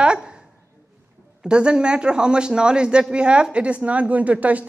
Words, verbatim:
that doesn't matter how much knowledge that we have, it is not going to touch